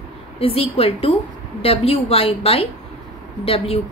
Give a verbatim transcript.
is equal to W Y by W P.